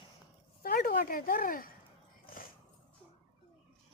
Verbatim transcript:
Salt water,